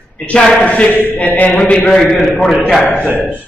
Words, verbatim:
In chapter six, and, and we'll be very good according to chapter six.